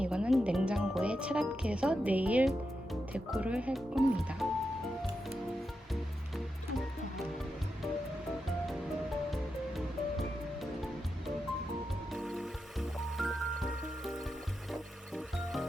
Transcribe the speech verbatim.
이거는 냉장고에 차갑게 해서 내일 데코를 할 겁니다.